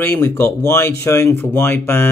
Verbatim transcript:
We've got wide showing for wideband.